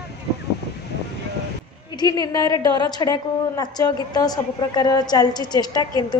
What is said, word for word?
ये निर्णय डर छड़ा को नाच गीत सब प्रकार चलती चेष्टा किंतु